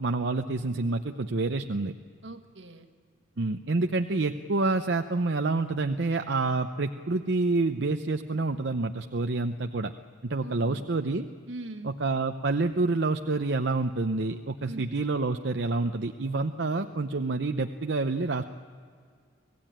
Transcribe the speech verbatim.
మన వాళ్ళు తీసిన సినిమాకి కొంచెం వేరియేషన్ ఉంది. ఓకే. హ్మ్. ఎందుకంటే ఎక్కువ శాతం ఎలా ఉంటదంటే, ఆ ప్రకృతి బేస్ చేసుకునే ఉంటదనమాట స్టోరీ అంతా కూడా. అంటే ఒక లవ్ స్టోరీ, హ్మ్. ఒక పల్లెటూరి లవ్ స్టోరీ ఎలా ఉంటుంది, ఒక హ్మ్. సిటీలో లవ్ స్టోరీ ఎలా ఉంటది, ఇవంతా కొంచెం మరీ డెప్త్‌గా వెళ్లి రాస్తారు.